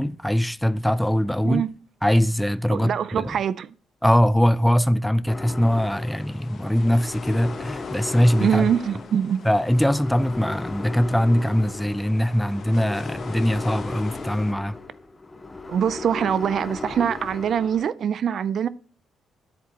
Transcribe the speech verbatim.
عايش الشتات بتاعته اول باول، مم. عايز آه، درجات. ده اسلوب حياته. اه هو هو اصلا بيتعامل كده، تحس ان هو يعني مريض نفسي كده، بس ماشي بيتعامل. مم. فانت اصلا تعاملك مع الدكاتره عندك عامله ازاي؟ لان احنا عندنا الدنيا صعبه قوي في التعامل معاهم. بصوا احنا والله، بس احنا عندنا ميزة ان احنا عندنا